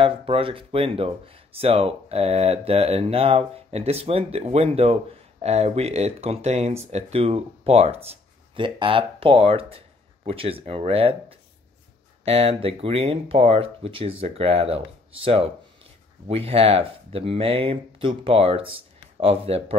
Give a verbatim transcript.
have project window. So uh, the and now in this win window uh, we it contains uh, two parts: the app part, which is in red, and the green part, which is the Gradle. So we have the main two parts of the project.